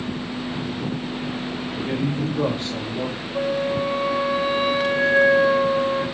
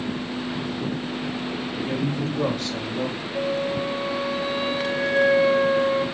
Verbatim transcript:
Ganito grossa, no?